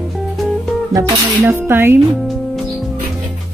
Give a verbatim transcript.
Dapat na enough time.